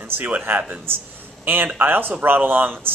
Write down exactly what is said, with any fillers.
and see what happens. And I also brought along